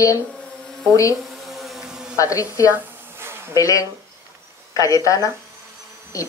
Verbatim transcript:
Bien, Puri, Patricia, Belén, Cayetana y